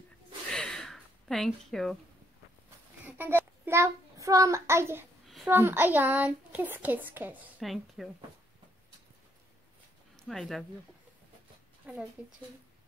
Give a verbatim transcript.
Thank you. And then now from a from Ayan, kiss, kiss, kiss. Thank you. I love you. I love you too.